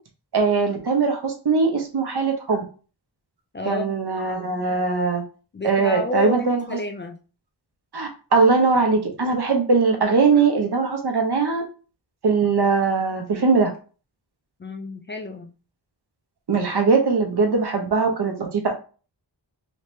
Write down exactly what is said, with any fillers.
آه لتامر حسني اسمه حالة حب. اه، كان آه بتاع آه هو تقريبا ونيلي تامر حسني. سلامة. الله ينور عليكي، انا بحب الاغاني اللي تامر حسني غناها في ال- في الفيلم ده. امم حلو. من الحاجات اللي بجد بحبها وكانت لطيفة.